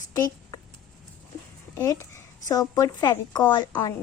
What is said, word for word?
stick it. So put Fevicol on